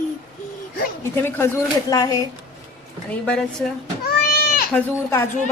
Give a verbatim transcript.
इथे मी खजूर घेतला आहे आणि बरेच खजूर, काजू